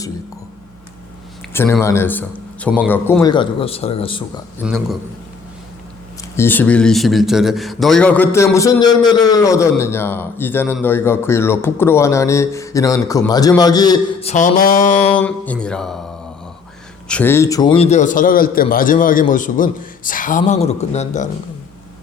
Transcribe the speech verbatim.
수 있고 주님 안에서 소망과 꿈을 가지고 살아갈 수가 있는 겁니다. 이십일, 이십일 절에 너희가 그때 무슨 열매를 얻었느냐? 이제는 너희가 그 일로 부끄러워하나니 이는 그 마지막이 사망임이라. 죄의 종이 되어 살아갈 때 마지막의 모습은 사망으로 끝난다는 겁니다.